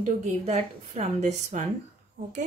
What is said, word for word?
to give that from this one. Okay.